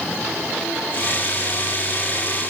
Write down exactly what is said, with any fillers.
(no speech)